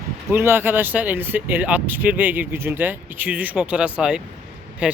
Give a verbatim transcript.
Bu ürün arkadaşlar altmış bir beygir gücünde, iki yüz üç motora sahip.